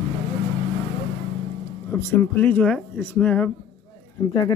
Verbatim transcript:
अब सिंपली जो है इसमें अब हम क्या करें